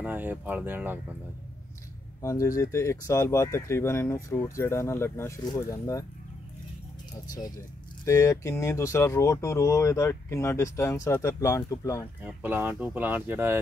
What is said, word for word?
ना ये फल देन लग पैंदा जी। हाँ जी जी, तो एक साल बाद तकरीबन इनू फ्रूट जिहड़ा ना लगना शुरू हो जाता है। अच्छा जी, तो किन्नी दूसरा रो टू रो इहदा किन्ना डिस्टेंस है ते plant to plant? Plant to plant जिहड़ा है